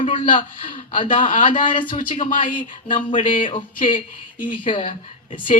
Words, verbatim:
കൊണ്ടുള്ള ആധാര സൂചകമായി നമ്മുടെ ഒക്കെ ഈ